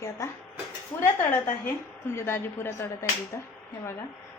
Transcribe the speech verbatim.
आता पुऱ्या तळत आहे. तुमचे दाजी पुऱ्या तळत आहे इथं, हे बघा.